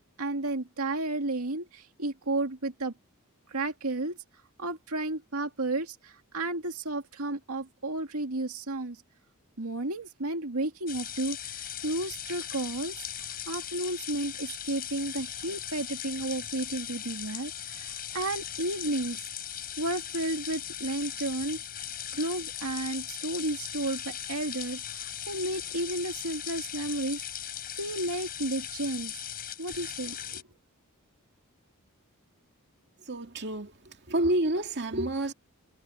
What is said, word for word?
and the entire lane echoed with the crackles of drying papers and the soft hum of old radio songs. Mornings meant waking up to rooster calls, afternoons meant escaping the heat by dipping our feet into the well, and evenings were filled with lanterns, glowed, and stories told by elders who made even the simplest memories feel like legends. What do you say? So true. For me, you know, summers